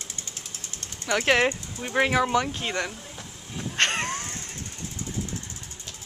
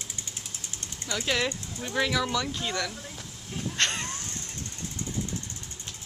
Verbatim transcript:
Okay, we bring our monkey then.